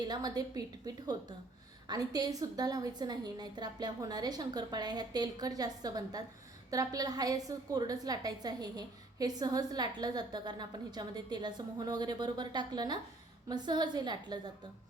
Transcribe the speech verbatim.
तेलामध्ये पीठ पीठ होतं आणि तेलसुद्धा लावायचं नाही, नाहीतर आपल्या होणाऱ्या शंकरपाळ्या ह्या तेलकट जास्त बनतात. तर आपल्याला हाय असं कोरडंच लाटायचं आहे. हे हे सहज लाटलं जातं कारण आपण ह्याच्यामध्ये तेलाचं मोहन वगैरे बरोबर टाकलं ना, मग सहज हे लाटलं जातं.